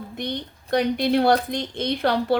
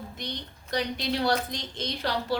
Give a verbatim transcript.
অবধি কন্টিনিউয়াসলি এই সম্পর্ক